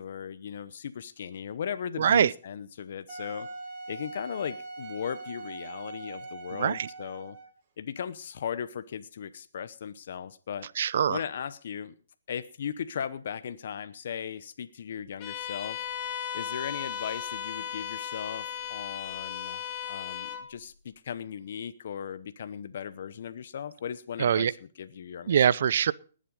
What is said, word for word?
or you know super skinny or whatever the beauty Right. standards of it. So it can kind of like warp your reality of the world. Right. So it becomes harder for kids to express themselves. But For I want sure. to ask you, if you could travel back in time, say speak to your younger self, is there any advice that you would give yourself on um, just becoming unique or becoming the better version of yourself? What is one Oh, yeah. advice you would give your younger Yeah, self? for sure.